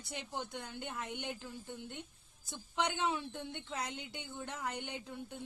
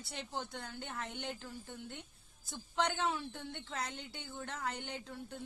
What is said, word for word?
అయిపోతుందండి, హైలైట్ ఉంటుంది, సూపర్ గా ఉంటుంది, క్వాలిటీ కూడా హైలైట్ ఉంటుంది.